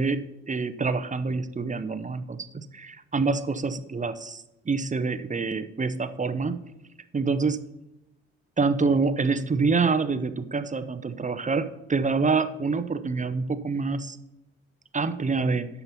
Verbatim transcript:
eh, eh, trabajando y estudiando, ¿no? Entonces, ambas cosas las hice de, de- de esta forma. Entonces, tanto el estudiar desde tu casa, tanto el trabajar, te daba una oportunidad un poco más amplia de